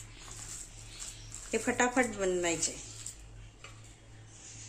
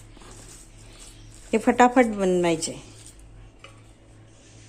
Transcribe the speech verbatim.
हे फटाफट बनवायचे.